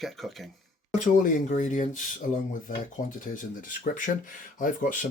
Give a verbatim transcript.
get cooking. Put all the ingredients along with their quantities in the description. I've got some